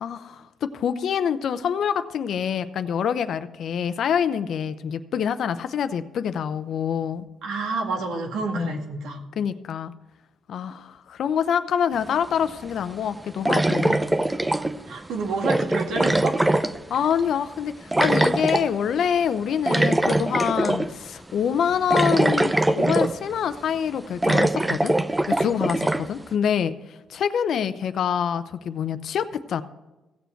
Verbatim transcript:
아, 또 보기에는 좀 선물 같은 게 약간 여러 개가 이렇게 쌓여 있는 게 좀 예쁘긴 하잖아. 사진에도 예쁘게 나오고. 아, 맞아, 맞아. 그건 그래, 어, 진짜. 그니까. 아, 그런 거 생각하면 그냥 따로따로 주는 게 나은 것 같기도 하고. 너도 뭐 살까 결정했어? 아니야, 근데, 아니, 이게 원래 우리는 그래도 한 오만 원, 오만 원, 칠만 원 사이로 결정했었거든? 그 주고 받았었거든? 근데 최근에 걔가 저기 뭐냐, 취업했잖아.